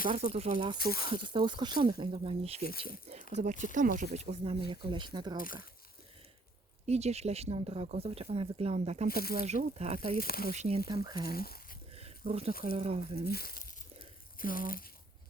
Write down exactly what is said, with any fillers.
Bardzo dużo lasów zostało skoszonych najnormalniej w świecie. Zobaczcie, to może być uznane jako leśna droga. Idziesz leśną drogą, zobacz jak ona wygląda. Tamta była żółta, a ta jest porośnięta mchem różnokolorowym. No,